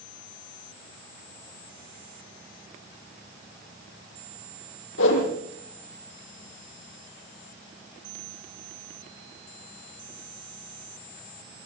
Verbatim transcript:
(no speech)